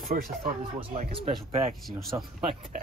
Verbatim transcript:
First I thought this was like a special packaging or something like that.